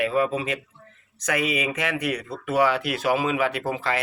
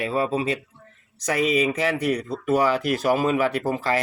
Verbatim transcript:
เพราะว่าผมเฮ็ดใส่เองแทนที่ตัวที่ สองหมื่น วัตต์ที่ผมขาย